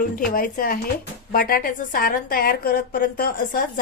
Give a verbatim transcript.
ठेवायचं आहे. बटाट्याचं सारण तयार करत पर्यंत असं